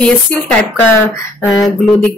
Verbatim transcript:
facial type का glow दिख